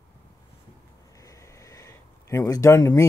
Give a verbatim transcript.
And it was done to me.